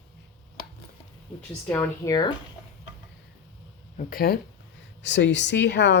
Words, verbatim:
which is down here. Okay, so you see how